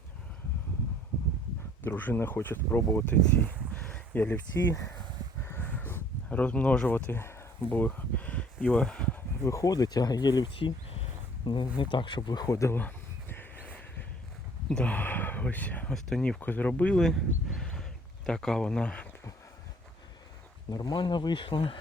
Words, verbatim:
Дружина хоче спробувати ці ялівці розмножувати, бо його виходить, а ялівці не, не так, щоб виходило. Да, ось останівку зробили. Така вона нормально вийшла.